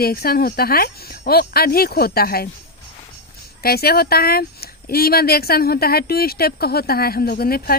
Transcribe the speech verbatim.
Reaction होता है वो अधिक होता है। कैसे होता है? ई वन रिएक्शन होता है टू स्टेप का होता है। हम लोगों ने